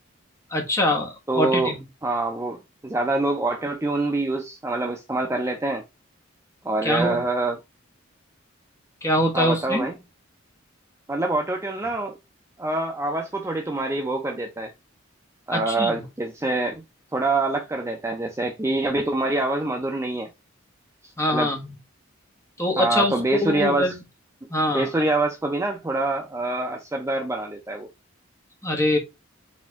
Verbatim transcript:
अच्छा। ऑटो तो ट्यून। हाँ, वो ज़्यादा लोग ऑटो ट्यून भी यूज़ मतलब इस्तेमाल कर लेते हैं। और क्या हो अ, क्या होता हाँ है बताओ उससे? भाई। मतलब ऑटो ट्यून ना अ, आवाज़ को थोड़ी तुम्हारी वो कर देता है। अच्छा। अ, जैसे थोड़ा अलग कर देता है, जैसे कि अभी तुम्हारी आवाज़ मधुर नहीं है। हाँ मतलब हाँ। तो अच्छा हाँ, तो उसको। बेसुरी आवाज़ हाँ। बेसुरी आवाज़ को भी ना थोड़ा अ, असरदार बना देता है वो। अरे,